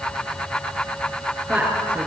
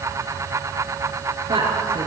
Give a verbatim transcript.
Grazie.